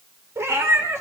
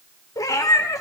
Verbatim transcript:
(no speech)